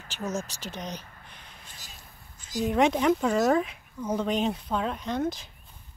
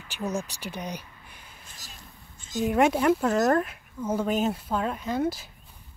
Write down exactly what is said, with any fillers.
tulips today. The red emperor all the way in the far end